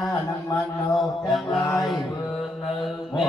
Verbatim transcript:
น้ำมันโลกจังไร